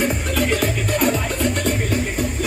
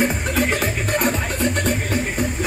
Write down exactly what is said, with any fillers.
(no speech)